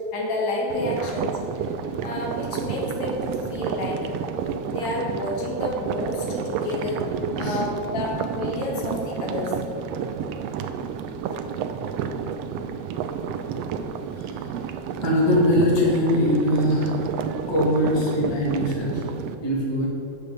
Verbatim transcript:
and the live reactions, uh, which makes them to feel like they are watching the most together, uh, the millions of the others. Another major change in uh, corporate data emissions influence